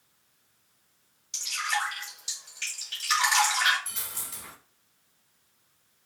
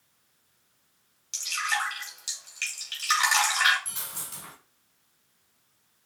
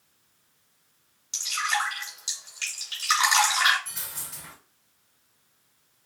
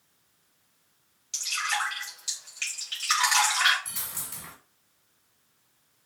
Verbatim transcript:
(no speech)